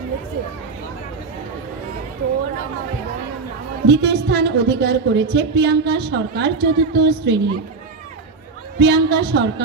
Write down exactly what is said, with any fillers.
দ্বিতীয় স্থান অধিকার করেছে প্রিয়াঙ্কা সরকার, চতুর্থ শ্রেণী। প্রিয়াঙ্কা সরকার